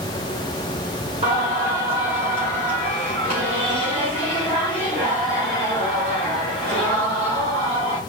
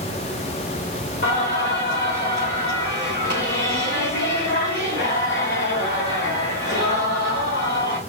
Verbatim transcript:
(no speech)